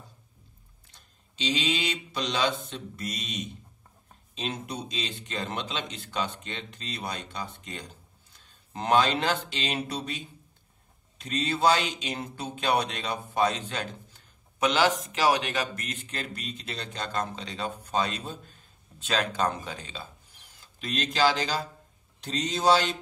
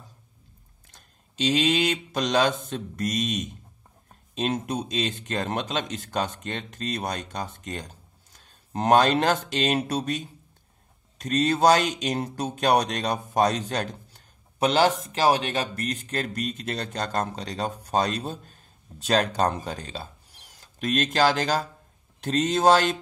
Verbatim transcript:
ए plus B into ए square, मतलब इसका square three Y का स्क्वायर, माइनस ए into B, three Y into क्या हो जाएगा फाइव जेड, प्लस क्या हो जाएगा बी स्क्वायर, बी की जगह क्या काम करेगा फाइव जेड काम करेगा। तो ये क्या आ जाएगा थ्री वाई